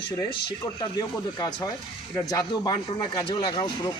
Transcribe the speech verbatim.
সুরে শিকড়টা দিয়েও কিন্তু কাজ হয়, এটা জাদু বান্টনা কাজেও লাগাও প্রয়োগ